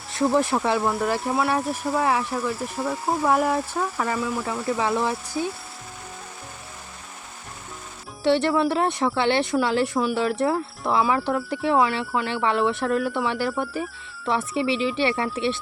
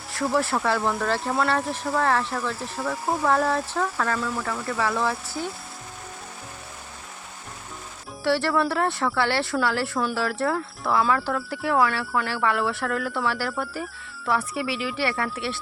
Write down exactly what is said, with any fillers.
শুভ সকাল বন্ধুরা, কেমন আছো সবাই? আশা করছি সবাই খুব ভালো আছো, আর আমি মোটামুটি ভালো আছি। তো এই যে বন্ধুরা, সকালে সোনালি সৌন্দর্য, তো আমার তরফ থেকে অনেক অনেক ভালোবাসা রইল তোমাদের প্রতি। তো আজকে ভিডিওটি এখান থেকে